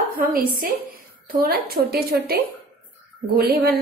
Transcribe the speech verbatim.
अब हम इसे थोड़ा छोटे छोटे गोले बना